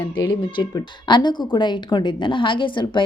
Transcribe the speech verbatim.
ಅಂತೇಳಿ ಮುಚ್ಚಿಟ್ಬಿಟ್ಟು ಅನ್ನಕ್ಕೂ ಕೂಡ ಇಟ್ಕೊಂಡಿದ್ನಲ್ಲ ಹಾಗೆ ಸ್ವಲ್ಪ